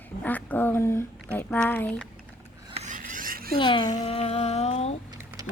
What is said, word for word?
Ba con bye bye. Nhào.